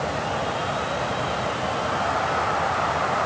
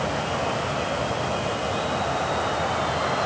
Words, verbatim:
(no speech)